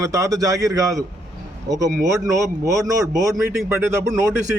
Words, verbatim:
మన తాత జాగీర్ కాదు. ఒక board no board no board meeting పెట్టేటప్పుడు నోటీస్